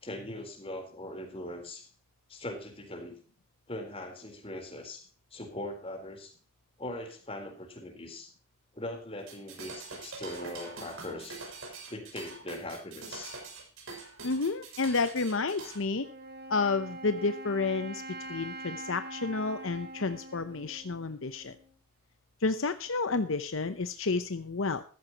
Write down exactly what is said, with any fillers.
can use wealth or influence strategically to enhance experiences, support others, or expand opportunities without letting these external factors dictate their happiness. Hmm. And that reminds me of the difference between transactional and transformational ambition. Transactional ambition is chasing wealth,